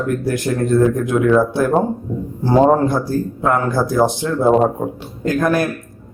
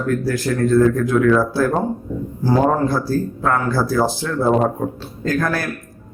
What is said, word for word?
বিদ্বেষে নিজেদেরকে জড়িয়ে রাখত এবং মরণঘাতী প্রাণঘাতী অস্ত্রের ব্যবহার করত। এখানে